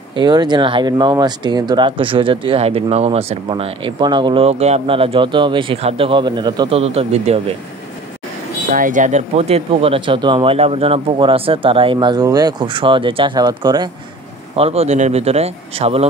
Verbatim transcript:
এই original hybrid মাগুর মাছটি কিন্তু রাক্ষসীয় জাতীয় হাইব্রিড মাগুর মাছের পোনা। এই পোনাগুলোকে আপনারা যত বেশি খাদ্য খাবেন এরা তত তত বৃদ্ধি হবে। তাই যাদের পতিত পুকুর আছে অথবা ময়লা আবর্জনা পুকুর আছে তারা এই মাছগুলোকে খুব সহজে চাষাবাদ করে অল্প দিনের ভিতরে স্বাবলম্বী